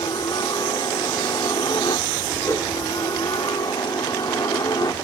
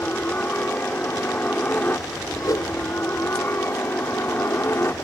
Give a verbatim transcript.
(no speech)